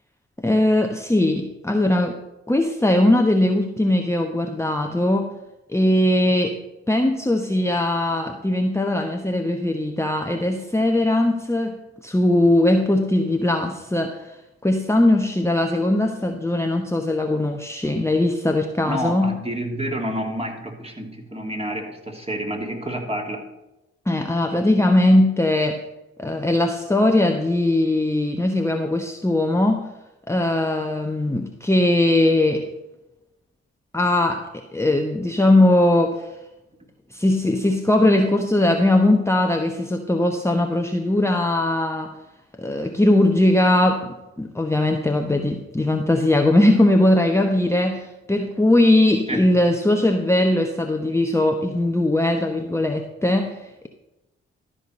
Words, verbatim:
Eh, sì, allora questa è una delle ultime che ho guardato e penso sia diventata la mia serie preferita ed è Severance su Apple T V Plus. Quest'anno è uscita la seconda stagione, non so se la conosci, l'hai vista per No, a caso? dire il vero non ho mai proprio sentito nominare questa serie, ma di che cosa parla? Eh, allora, praticamente eh, è la storia di... Noi seguiamo quest'uomo ehm, che ha, eh, diciamo, si, si- si scopre nel corso della prima puntata che si è sottoposto a una procedura eh, chirurgica, ovviamente, vabbè, di, di fantasia, come, come potrai capire, per cui Sì. il suo cervello è stato diviso in due, tra virgolette,